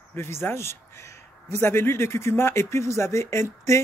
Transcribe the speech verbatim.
le visage. Vous avez l'huile de curcuma et puis vous avez un thé